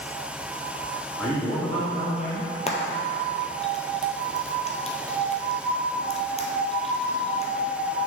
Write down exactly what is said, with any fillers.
Are you bored with that down there?